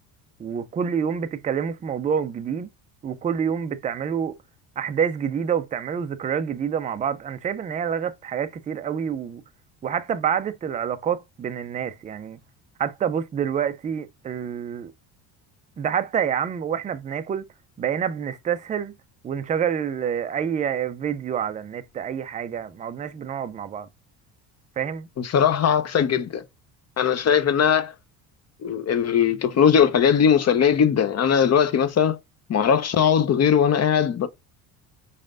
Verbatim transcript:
وكل يوم بتتكلموا في موضوع جديد، وكل يوم بتعملوا احداث جديده وبتعملوا ذكريات جديده مع بعض. انا شايف ان هي لغت حاجات كتير قوي و... وحتى بعدت العلاقات بين الناس يعني. حتى بص دلوقتي ال... ده حتى يا عم واحنا بناكل بقينا بنستسهل ونشغل اي فيديو على النت، اي حاجه، ما عدناش بنقعد مع بعض. فاهم؟ بصراحة عكسك جدا. أنا شايف إنها التكنولوجيا والحاجات دي مسلية جدا. يعني أنا دلوقتي مثلا ما أعرفش أقعد غير وأنا قاعد